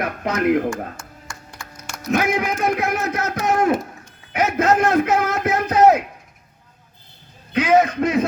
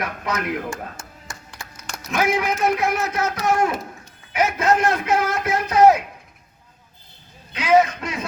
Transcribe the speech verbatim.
का पानी होगा। मैं निवेदन करना चाहता हूं एक धरना के माध्यम से डीएसपी